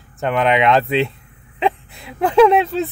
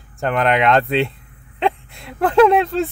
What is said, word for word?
Ciao ragazzi. Ma non è possibile.